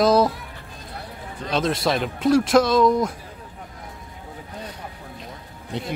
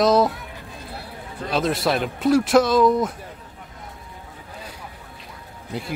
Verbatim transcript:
The other side of Pluto. Mickey